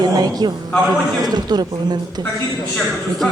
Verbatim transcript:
На які структури повинен йти?